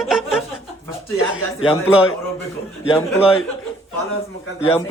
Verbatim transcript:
first ಯಾರು ಜಾಸ್ತಿ employee employee followers ಮುಖಾಂತರ